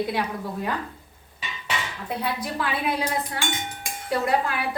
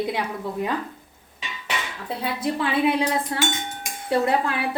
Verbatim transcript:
इकडे आपण बघूया. आता ह्यात जे पाणी राहिलेलं असतं ना तेवढ्या पाण्यात